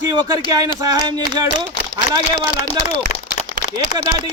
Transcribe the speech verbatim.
ప్రతి ఒక్కరికి ఆయన సహాయం చేశాడు. అలాగే వాళ్ళందరూ ఏకదాటి